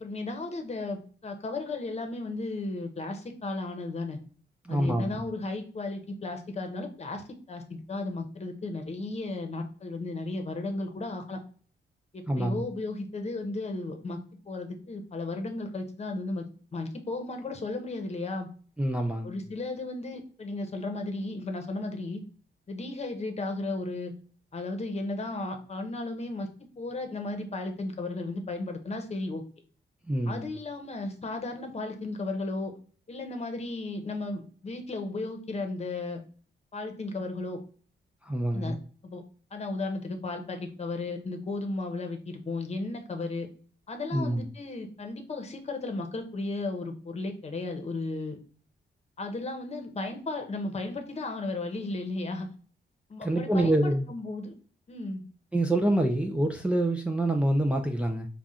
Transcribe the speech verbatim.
அப்புறம் ஏதாவது இந்த க கவர்கள் எல்லாமே வந்து பிளாஸ்டிக்கால ஆனது தானே. அது ஆமாமா. என்னதான் ஒரு ஹை குவாலிட்டி பிளாஸ்டிக்கா இருந்தாலும், பிளாஸ்டிக் பிளாஸ்டிக் தான் அது மக்குறதுக்கு நெறைய நாட்கள் வந்து நெறைய வருடங்கள் கூட ஆகலாம். எப்பயோ ஆமாங்க. உபயோகித்தது வந்து அது மக்கி போறதுக்கு பல வருடங்கள் கழிச்சு தான் அது வந்து மக் மக்கி போகுமான்னு கூட சொல்ல முடியாது இல்லையா? ம். ஆமாங்க. ஒரு சிலது வந்து இப்ப நீங்க சொல்ற மாதிரி இப்ப நான் சொன்ன மாதிரி இந்த டீஹைட்ரேட் ஆகுற ஒரு அதாவது என்னதான் ஆ ஆனாலுமே மக்கி போற இந்த மாதிரி பாலித்தீன் கவர்கள் வந்து பயன்படுத்தினா சரி ஓகே. ம். அது இல்லாம சாதாரண பாலித்தீன் கவர்களோ, இல்ல இந்த மாதிரி நம்ம வீட்ல உபயோகிக்கிற அந்த பாலித்தீன் கவர்களோ, அந்த ஆமாங்க. இப்போ அதான் உதாரணத்துக்கு பால் பாக்கெட் கவரு, இந்த கோதும மாவுலாம் வெட்டியிருப்போம். எண்ணெய் கவரு, அதெல்லாம் ம். வந்துட்டு கண்டிப்பா சீக்கிரத்துல மக்கக்கூடிய ஒரு பொருளே கிடையாது. ஒரு அதெல்லாம் வந்து பயன்பா நம்ம பயன்படுத்தி தான் ஆகணும். வேற வழி இல்ல இல்லையா? ம அப்படி கண்டிப்பா நீங்க பயன்படுத்தும்போது ம். நீங்க சொல்ற மாரி ஒரு சில விஷயம்லாம் நம்ம வந்து மாத்திக்கலாங்க.